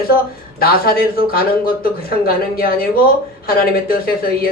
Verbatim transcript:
그래서 나사렛으로 가는 것도 그냥 가는 게 아니고 하나님의 뜻에서 의해서